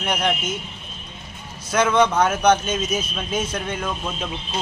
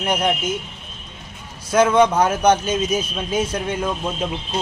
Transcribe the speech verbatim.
करण्यासाठी सर्व भारतातले विदेशमधले सर्व लोक बौद्ध भिक्खू